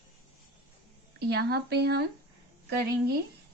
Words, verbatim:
यहाँ पे हम करेंगे